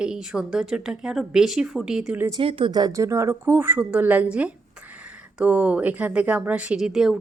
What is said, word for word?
এই সৌন্দর্যটাকে আরও বেশি ফুটিয়ে তুলেছে, তো যার জন্য আরও খুব সুন্দর লাগছে। তো এখান থেকে আমরা সিঁড়ি দিয়ে